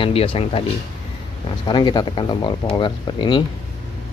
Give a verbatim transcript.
dengan BIOS yang tadi. Nah sekarang kita tekan tombol power seperti ini.